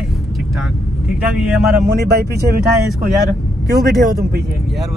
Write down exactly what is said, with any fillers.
ठीक ठाक ठीक ठाक। ये हमारा मुनी भाई पीछे बिठा है, इसको यार क्यों बैठे हो तुम पीछे यार?